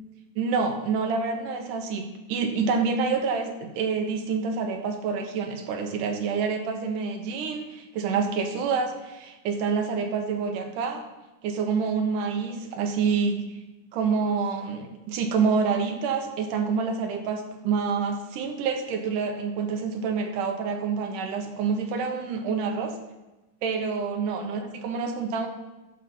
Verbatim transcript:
No, no, la verdad no es así. Y, y también hay otra vez eh, distintas arepas por regiones, por decir así. Hay arepas de Medellín, que son las quesudas. Están las arepas de Boyacá, que son como un maíz así como, sí, como doraditas. Están como las arepas más simples que tú le encuentras en supermercado para acompañarlas, como si fuera un, un arroz. Pero no, no es así como nos juntamos.